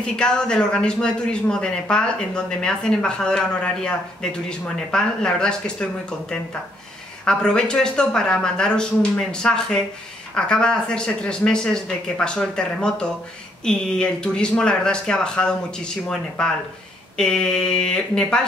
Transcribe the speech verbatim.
certificado del Organismo de Turismo de Nepal, en donde me hacen embajadora honoraria de turismo en Nepal. La verdad es que estoy muy contenta. Aprovecho esto para mandaros un mensaje. Acaba de hacerse tres meses de que pasó el terremoto y el turismo la verdad es que ha bajado muchísimo en Nepal. Eh, Nepal